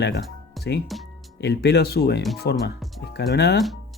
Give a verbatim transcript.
acá, ¿sí? El pelo sube en forma escalonada